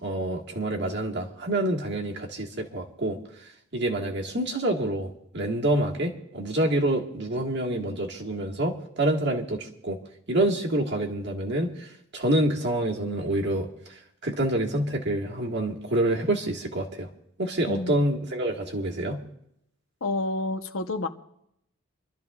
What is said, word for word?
어, 종말을 맞이한다 하면은 당연히 같이 있을 것 같고, 이게 만약에 순차적으로 랜덤하게 어, 무작위로 누구 한 명이 먼저 죽으면서 다른 사람이 또 죽고 이런 식으로 가게 된다면은 저는 그 상황에서는 오히려 극단적인 선택을 한번 고려를 해볼 수 있을 것 같아요. 혹시 음, 어떤 생각을 가지고 계세요? 어, 저도 막